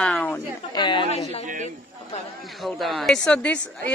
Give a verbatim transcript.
And hold on. Okay, so this